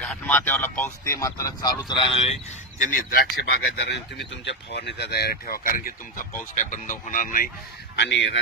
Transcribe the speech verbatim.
घाटमाथ्यावरला पाऊस ते मात्र चालूच राहणार आहे. त्यांनी द्राक्ष बागायतदारांनी तुम्ही तुमच्या फवारणीचा तयारी ठेवा, कारण की तुमचा पाऊस काय बंद होणार नाही. आणि